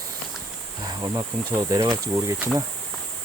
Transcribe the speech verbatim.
아, 얼마큼 저 내려갈지 모르겠지만